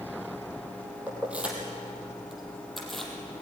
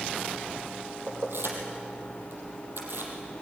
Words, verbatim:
(no speech)